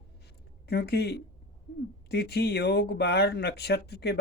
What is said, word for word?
क्योंकि तिथि योग बार नक्षत्र के